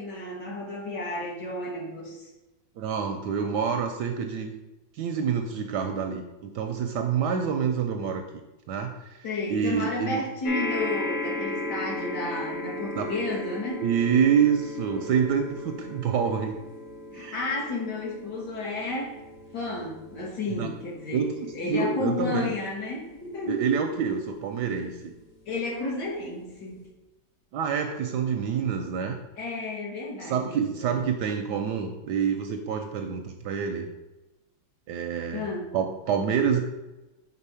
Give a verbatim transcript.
na, na rodoviária de ônibus. Pronto, eu moro a cerca de quinze minutos de carro dali. Então você sabe mais ou menos onde eu moro aqui, né? Sei, você mora E, pertinho do, daquele estádio da, da e na- Portuguesa, né? Isso, você entende de futebol, hein? Ah, sim, meu esposo é fã, assim, Não, quer eu, dizer, ele eu, eu também. acompanha, né? Ele é o quê? Eu sou palmeirense. Ele é cruzeirense. Ah, é, porque são de Minas, né? É Sabe verdade. que, sabe que tem em comum? E você pode perguntar para ele. É, Ah, Pal- Palmeiras